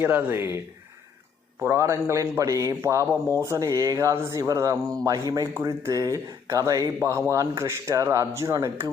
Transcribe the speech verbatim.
புராணங்களின்படி பாப மோசன ஏகாதசி விரதம் மகிமை குறித்து கதை பகவான் கிருஷ்ணர் அர்ஜுனனுக்கு